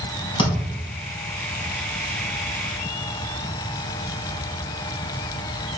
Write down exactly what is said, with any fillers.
(no speech)